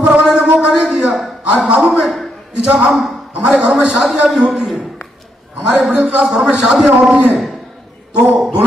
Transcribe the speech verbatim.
ऊपर वाले ने मौका नहीं दिया। आज मालूम है कि जब हम हमारे घरों में शादियां भी होती हैं, हमारे मिडिल क्लास घरों में शादियां होती हैं, तो